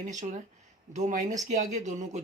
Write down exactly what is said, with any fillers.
minus हो रहा है, दो माइनस के आगे दोनों को